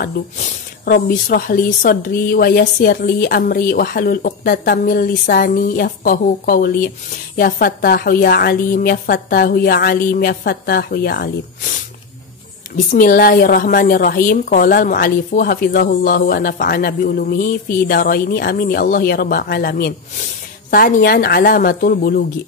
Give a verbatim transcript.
Aduh. Rabbi shrahli sadri wa yassirli amri wa halul uqdatam min lisani yafqahu qawli. Ya Fattahu ya Alim, ya Fattahu ya Alim, ya Fattahu ya Alim. Bismillahirrahmanirrahim. Qala al-mu'allifu hafizahullahu wa nafa'ana bi ulumihi fi daraini amin ya Allah ya rabbal alamin. Thaniyan alamatul bulugi.